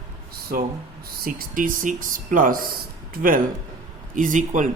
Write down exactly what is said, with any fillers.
So sixty-six plus twelve is equal